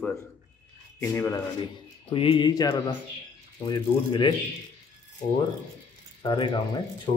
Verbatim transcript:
पर पीने पर लगा दी। तो ये यही चाह रहा था कि मुझे दूध मिले और सारे काम में छो